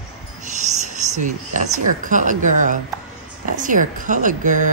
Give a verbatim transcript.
So sweet. That's your color girl. That's your color girl.